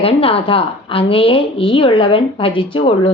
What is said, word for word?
ജഗന്നാഥ, അങ്ങയെ ഈയുള്ളവൻ ഭജിച്ചുകൊള്ളുന്നു.